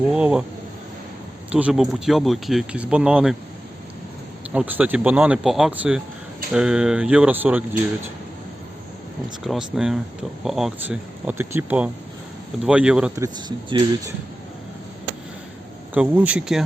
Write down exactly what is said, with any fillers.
Вова. Дуже, мабуть, яблуки, якісь банани. От, кстати, банани по акції євро сорок дев'ять. Вот с красными по акции. А такие по два евро тридцать девять. Кавунчики.